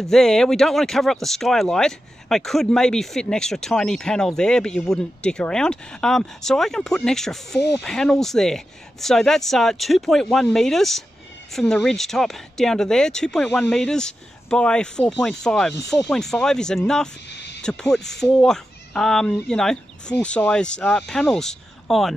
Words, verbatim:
There, we don't want to cover up the skylight. I could maybe fit an extra tiny panel there, but you wouldn't dick around. Um, so I can put an extra four panels there. So that's uh, two point one metres from the ridge top down to there, two point one metres by four point five. And four point five is enough to put four, um, you know, full-size uh, panels on.